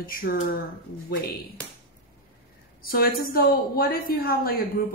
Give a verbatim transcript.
mature way. So it's as though, what if you have like a group